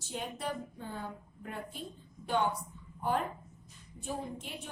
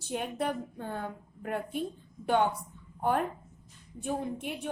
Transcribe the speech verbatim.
check the working dogs, और जो उनके जो